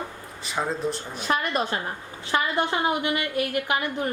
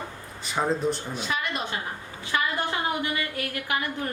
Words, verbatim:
সাড়ে দশ আনা সাড়ে দশ আনা সাড়ে দশ আনা ওজনের এই যে কানের দুল